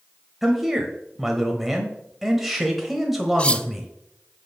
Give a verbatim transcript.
Come here, my little man, and shake hands along with me.